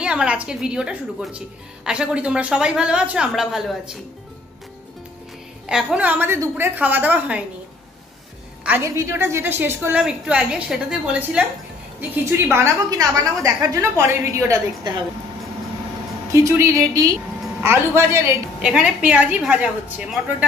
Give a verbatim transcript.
আমার আজকের ভিডিওটা শুরু করছি। আশা করি তোমরা সবাই ভালো আছো, আমরা ভালো আছি। এখনো আমাদের দুপুরের খাওয়া দাওয়া হয়নি। আগের ভিডিওটা যেটা শেষ করলাম একটু আগে, সেটাতে বলেছিলাম যে খিচুড়ি বানাবো কি না বানাবো দেখার জন্য পরের ভিডিওটা দেখতে হবে। খিচুড়ি রেডি, আলু ভাজা রেডি, এখানে পেঁয়াজি ভাজা হচ্ছে, মটরটা